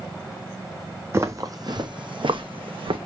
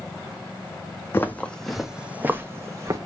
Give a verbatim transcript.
(no speech)